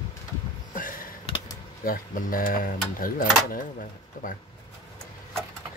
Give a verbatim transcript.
Rồi mình mình thử lại cái nữa các bạn.